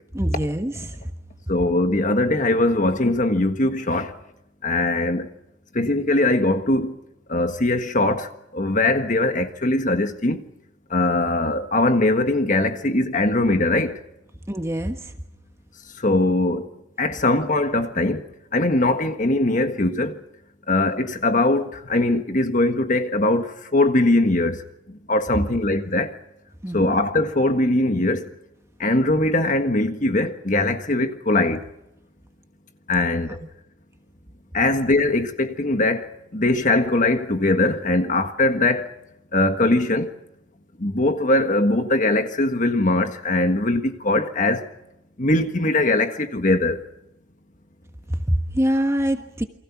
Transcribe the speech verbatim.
Yes. So the other day I was watching some YouTube short, and specifically I got to uh, see a short where they were actually suggesting uh, our neighboring galaxy is Andromeda, right? Yes. So at some point of time, I mean, not in any near future, uh, it's about, I mean, it is going to take about four billion years or something like that. So after four billion years, Andromeda and Milky Way galaxy will collide. And as they are expecting that they shall collide together, and after that uh, collision, both were uh, both the galaxies will merge and will be called as Milky Meter galaxy together. Yeah, I think.